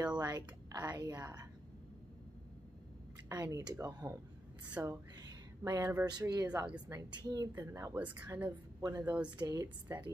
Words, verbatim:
feel like I, uh, I need to go home. So my anniversary is August nineteenth, and that was kind of one of those dates that